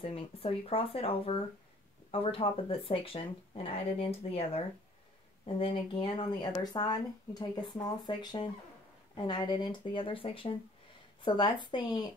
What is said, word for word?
assuming. So you cross it over, over top of the section and add it into the other. And then again on the other side, you take a small section and add it into the other section. So that's the